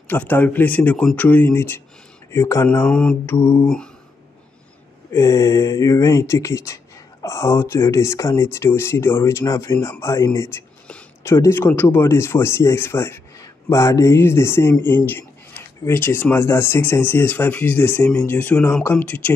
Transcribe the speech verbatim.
After replacing the control unit, you can now do uh, when you take it out, uh, they scan it, they will see the original V I N number in it. So this control board is for C X five, but they use the same engine, which is Mazda six, and C X five use the same engine. So now I'm coming to change